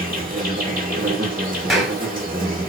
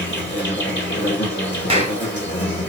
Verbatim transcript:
(no speech)